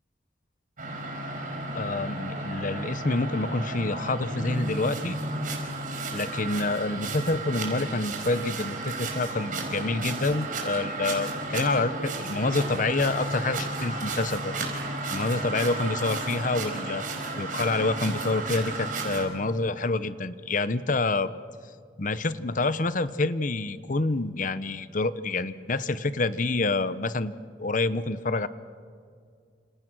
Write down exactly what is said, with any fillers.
آمم ال الاسم ممكن ما يكونش حاضر في ذهني دلوقتي، لكن المسلسل رجل المال كان كويس جدًا، الفكر بتاعه كان جميل جدًا، ال كلام على فكرة المناظر الطبيعية أكتر حاجة شدّتني في المسلسل ده، المناظر الطبيعية اللي هو كان بيصوّر فيها وال والقلعة اللي هو كان بيصوّر فيها دي كانت مناظر حلوة جدًا، يعني أنت ما شُفت ما تعرفش مثلًا فيلم يكون يعني در يعني نفس الفكرة دي مثلًا قريب ممكن نتفرّج ع